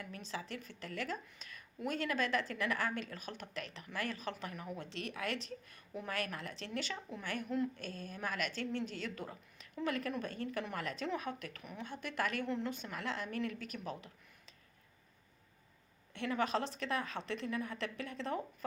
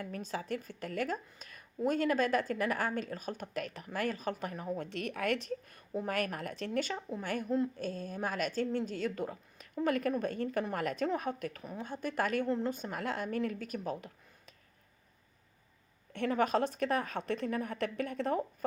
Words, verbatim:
من ساعتين في التلاجة. وهنا بدأت ان انا اعمل الخلطة بتاعتها. معايا الخلطة هنا هو دقيق عادي، ومعايا معلقتين نشا، ومعاهم آه معلقتين من دقيق الذرة، هما اللي كانوا باقيين كانوا معلقتين وحطيتهم، وحطيت عليهم نص معلقة من البيكنج باودر. هنا بقى خلاص كده حطيت ان انا هتبلها كده اهو.